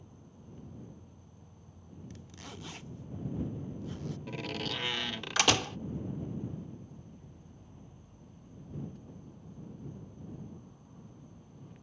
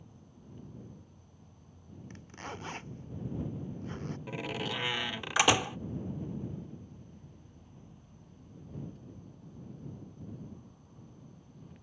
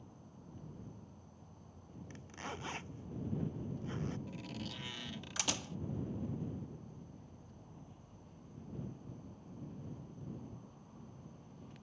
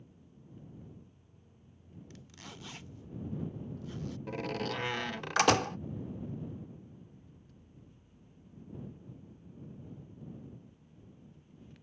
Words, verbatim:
(no speech)